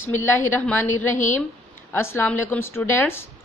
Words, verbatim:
बिस्मिल्लाहिर्रहमानिर्रहीम। अस्सलाम वालेकुम स्टूडेंट्स।